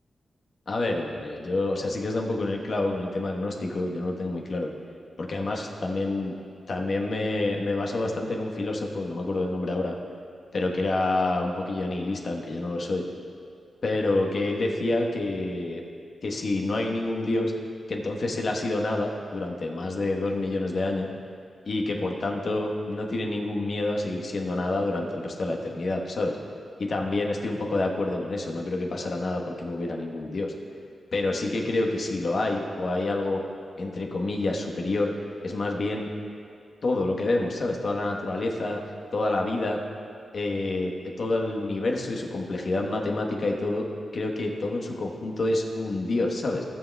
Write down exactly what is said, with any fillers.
A ver, eh, yo, o sea, sí que está un poco en el clavo en el tema agnóstico, yo no lo tengo muy claro, porque además también, también me, me baso bastante en un filósofo, no me acuerdo del nombre ahora, pero que era un poquillo nihilista, aunque yo no lo soy, pero que él decía que, que si no hay ningún Dios, que entonces él ha sido nada durante más de dos millones de años y que por tanto no tiene ningún miedo a seguir siendo nada durante el resto de la eternidad, ¿sabes? Y también estoy un poco de acuerdo con eso, no creo que pasara nada porque no hubiera ningún Dios. Pero sí que creo que si lo hay, o hay algo, entre comillas, superior, es más bien todo lo que vemos, ¿sabes? Toda la naturaleza, toda la vida, eh, todo el universo y su complejidad matemática y todo, creo que todo en su conjunto es un Dios, ¿sabes?